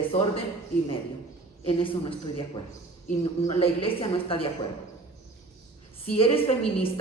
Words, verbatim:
desorden y medio. En eso no estoy de acuerdo. Y no, la iglesia no está de acuerdo. Si eres feminista,